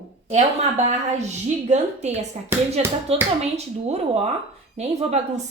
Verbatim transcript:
É uma barra gigantesca. Aqui ele já tá totalmente duro, ó. Nem vou bagunçar.